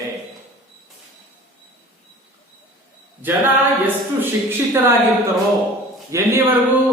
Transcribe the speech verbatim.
ಜನ ಎಷ್ಟು ಶಿಕ್ಷಿತರಾಗಿರ್ತಾರೋ, ಎಲ್ಲಿವರೆಗೂ